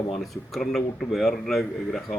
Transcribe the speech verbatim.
മാണ്. ശുക്രൻ്റെ കൂട്ട് വേറൊരു ഗ്രഹം